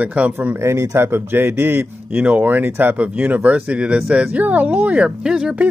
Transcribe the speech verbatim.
come from any type of J D, you know, or any type of university that says, you're a lawyer, here's your piece